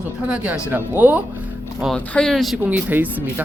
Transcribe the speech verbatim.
편하게 하시라고 어, 타일 시공이 돼 있습니다.